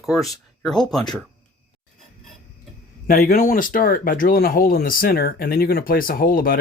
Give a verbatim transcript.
of course, your hole puncher. Now you're going to want to start by drilling a hole in the center, and then you're going to place a hole about